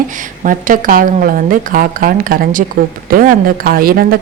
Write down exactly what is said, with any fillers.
மற்ற காகங்களை வந்து காக்கான்னு கரைஞ்சி கூப்பிட்டு அந்த கா இறந்த